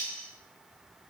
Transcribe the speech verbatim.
(no speech)